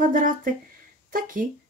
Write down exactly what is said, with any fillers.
квадрати, такі